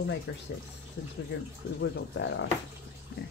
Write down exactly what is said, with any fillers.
We'll make her six since we can we wiggled that off.